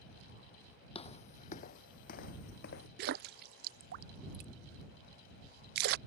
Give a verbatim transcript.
(no speech)